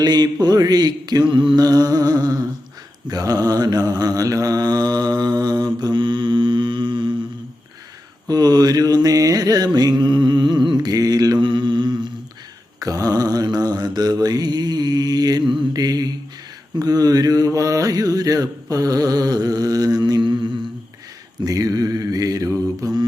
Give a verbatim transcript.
പൊഴിക്കുന്ന ഗാനാലാപം ഒരു നേരമെങ്കിലും കാണാതെ വയ്യ എൻ്റെ ഗുരുവായൂരപ്പ നിൻ ദിവ്യരൂപം.